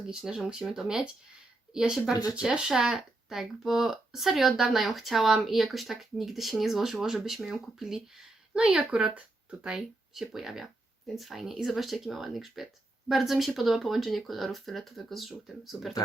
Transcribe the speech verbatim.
logiczne, że musimy to mieć. Ja się bardzo cieszę, tak, bo serio od dawna ją chciałam i jakoś tak nigdy się nie złożyło, żebyśmy ją kupili. No i akurat tutaj się pojawia, więc fajnie. I zobaczcie, jaki ma ładny grzbiet. Bardzo mi się podoba połączenie kolorów fioletowego z żółtym. Super.